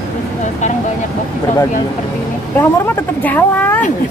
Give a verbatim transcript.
Sekarang banyak bakti sosial seperti ini. Glamor mah tetap jalan.